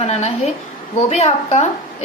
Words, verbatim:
बनाना है वो भी आपका